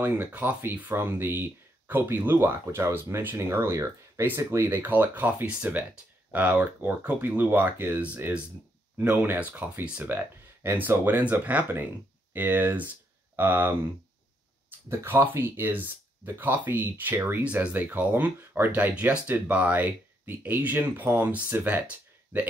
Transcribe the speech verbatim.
The coffee from the Kopi Luwak, which I was mentioning earlier. Basically, they call it coffee civet, uh, or, or Kopi Luwak is, is known as coffee civet. And so what ends up happening is um, the coffee is, the coffee cherries, as they call them, are digested by the Asian palm civet. The